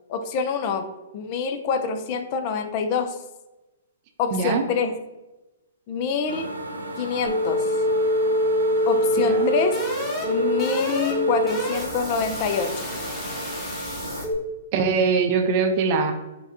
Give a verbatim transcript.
Opción uno, mil cuatrocientos noventa y dos. Opción tres, mil quinientos. Opción tres, mil cuatrocientos noventa y ocho. Eh, yo creo que la A.